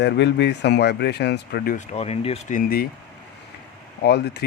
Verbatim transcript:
there will be some vibrations produced or induced in the all the three